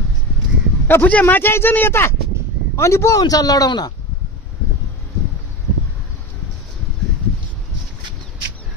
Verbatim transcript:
फुचे माथि आइज नि यता अनि पो हुन्छ लडाउन